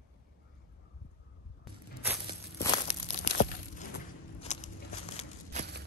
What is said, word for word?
(no speech)